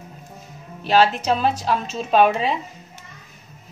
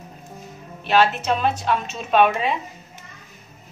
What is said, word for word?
ये आधी चम्मच अमचूर पाउडर है,